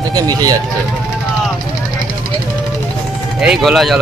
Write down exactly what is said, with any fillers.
থেকে মিশে যাচ্ছে এই গোলা জল।